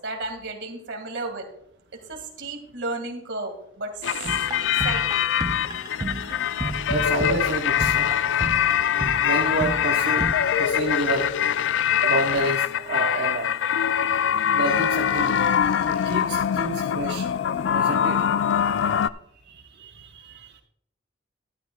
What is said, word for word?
that I'm getting familiar with. It's a steep learning curve, but s- exciting. That's always a good sign. When you are pursuing, pursuing your boundaries uh, and learning something new, it keeps things fresh, doesn't it?